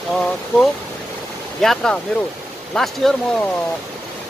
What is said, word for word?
को यात्रा मेरो लास्ट इयर म